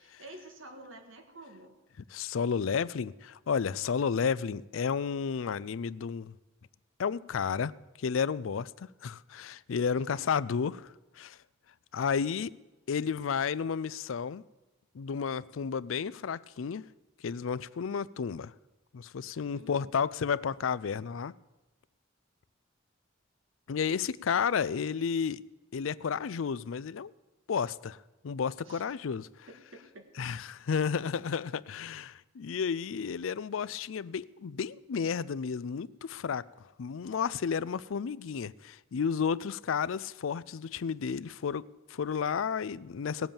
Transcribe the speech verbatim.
Esse solo leveling é como? Solo Leveling? Olha, Solo Leveling é um anime de um. É um cara que ele era um bosta. Ele era um caçador. Aí ele vai numa missão de uma tumba bem fraquinha. Que eles vão tipo numa tumba. Como se fosse um portal que você vai pra uma caverna lá. E aí esse cara, ele. Ele é corajoso, mas ele é um bosta. Um bosta corajoso. E aí, ele era um bostinha bem, bem merda mesmo, muito fraco. Nossa, ele era uma formiguinha. E os outros caras fortes do time dele foram, foram lá e nessa